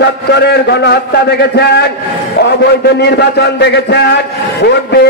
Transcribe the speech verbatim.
সত্তরের গণহত্যা দেখেছেন, অবৈধ নির্বাচন দেখেছেন, ভোট